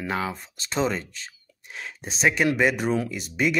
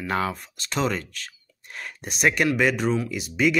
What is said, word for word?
enough storage. The second bedroom is big